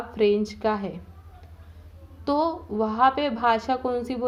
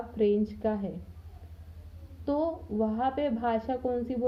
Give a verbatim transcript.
French का है। तो वहाँ पे भाषा कौन सी